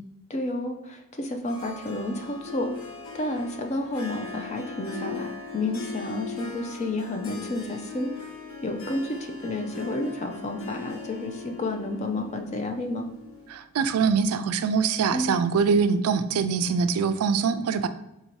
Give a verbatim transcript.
对哦，这些方法挺容易操作，但下班后脑子还停不下来，冥想、深呼吸也很难静下心。有更具体的练习和日常方法呀，就是习惯能帮忙缓解压力吗？那除了冥想和深呼吸啊，像规律运动、渐进性的肌肉放松，或者把